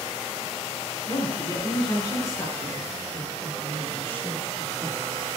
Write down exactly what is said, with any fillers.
Buon appetito, quindi sono solo stabile.